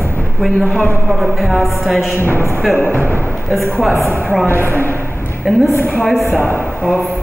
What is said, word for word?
when the Hotohota Power Station was built is quite surprising. In this close-up of